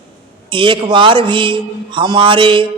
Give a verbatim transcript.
एक बार भी हमारे